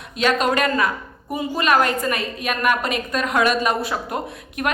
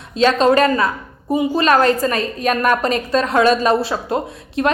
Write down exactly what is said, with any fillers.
या कवड्यांना कुंकू लावायचं नाही, यांना आपण एकतर हळद लावू शकतो किंवा